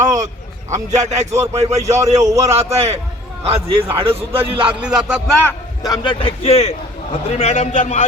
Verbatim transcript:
आमच्या टॅक्सवर पै पैशावर हे उभं राहत आहे. आज हे झाडं सुद्धा जी लागली जातात ना ते आमच्या टॅक्सचे. खत्री मॅडमच्या